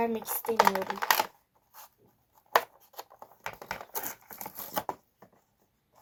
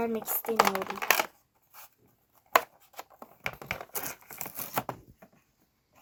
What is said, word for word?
vermek istemiyorum.